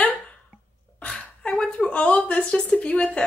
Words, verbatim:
I went through all of this just to be with him.